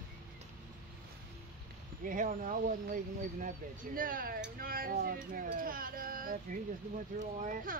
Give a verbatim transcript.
Yeah, hell no, I wasn't leaving leaving that bitch here. No, not as soon as we were tied up. After he just went through all that. Huh.